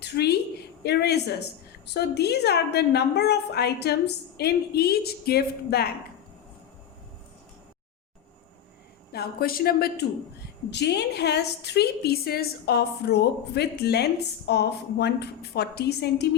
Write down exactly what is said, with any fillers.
three erasers. So these are the number of items in each gift bag. Now question number two. Jane has three pieces of rope with lengths of one hundred forty centimeters.